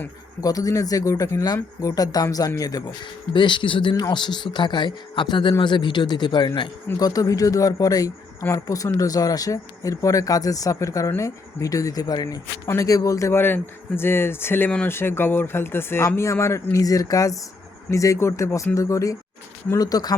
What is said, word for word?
গত দিনে যে গরুটা কিনলাম গরুটার দাম জানিয়ে দেব। বেশ কিছুদিন অসুস্থ থাকায় আপনাদের মাঝে ভিডিও দিতে পারি নাই। গত ভিডিও দেওয়ার পরেই আমার প্রচণ্ড জ্বর আসে, এরপরে কাজের চাপের কারণে ভিডিও দিতে পারিনি। অনেকেই বলতে পারেন যে ছেলে মানুষে গোবর ফেলতেছে। আমি আমার নিজের কাজ নিজেই করতে পছন্দ করি। মূলত